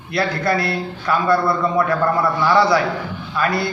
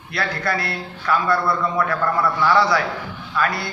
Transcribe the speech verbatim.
या ठिकाणी कामगार वर्ग मोठ्या प्रमाणात नाराज आहे आणि